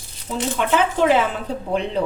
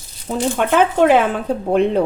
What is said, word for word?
উনি হঠাৎ করে আমাকে বলল